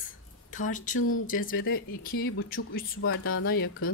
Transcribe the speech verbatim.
Tarçın cezvede iki buçuk üç su bardağına yakın.